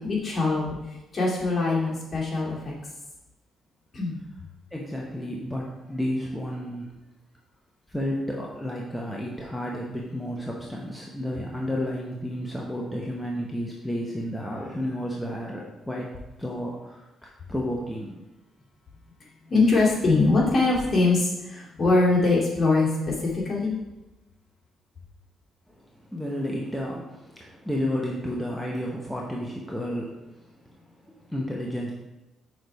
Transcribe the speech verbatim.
bit shallow, just relying on special effects. Exactly, but this one felt uh, like uh, it had a bit more substance. The underlying themes about the humanity's place in the universe were quite thought provoking. Interesting. What kind of themes were they exploring specifically? Well, it uh, delivered into the idea of artificial intelligence